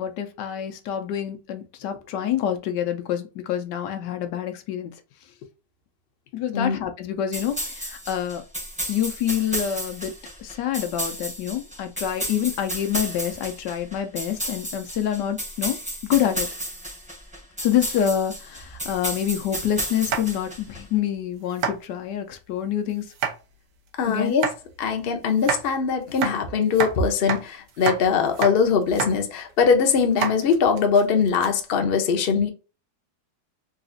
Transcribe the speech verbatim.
What if I stop doing uh, stop trying altogether because because now I've had a bad experience? Because that Mm. happens because you know uh, you feel a bit sad about that. You know, I tried, even I gave my best, I tried my best, and I'm still are not, you know, good at it. So this uh, uh, maybe hopelessness will not make me want to try or explore new things Uh, again. yes, I can understand that can happen to a person, that uh, all those hopelessness. But at the same time, as we talked about in last conversation,